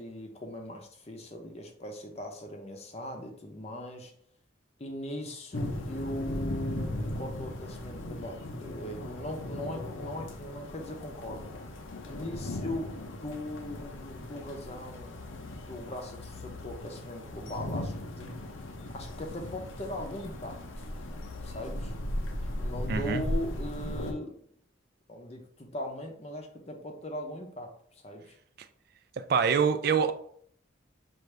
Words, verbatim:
e como é mais difícil e a espécie está a ser ameaçada e tudo mais, e nisso eu concordo com o aquecimento global. Não, não, é, não, é, não quer dizer concordo. Nisso eu dou, dou razão, dou o braço a torcer pelo aquecimento global. Acho que, acho que até pode ter algum impacto, sabes? Não dou, uhum. uh, não digo totalmente, mas acho que até pode ter algum impacto, sabes? Epá, eu, eu